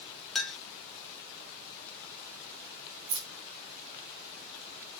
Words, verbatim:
(no speech)